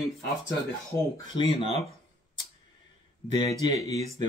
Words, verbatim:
After the whole cleanup, the idea is that